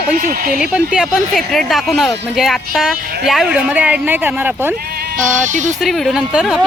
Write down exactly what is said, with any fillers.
आपण शूट केली, पण ती आपण सेपरेट दाखवणार आहोत. म्हणजे आता या व्हिडिओमध्ये ऍड नाही करणार आपण, ती दुसरी व्हिडिओ नंतर